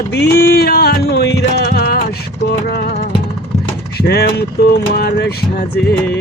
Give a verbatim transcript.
দিয়া নৈরাশ করা শ্যাম তোমার সাজে।